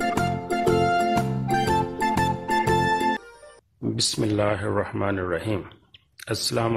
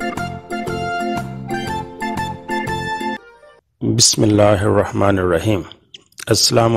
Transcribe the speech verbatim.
बिस्मिल्लाहिर्रहमानिर्रहीम। अस्सलाम